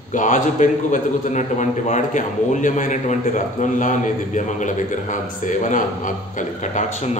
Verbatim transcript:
గాజు పెంకు వెతుకుతున్నటువంటి వాడికి అమూల్యమైనటువంటి రత్నంలా నీ దివ్యమంగళ విగ్రహం సేవన మాకు కలి కటాక్షం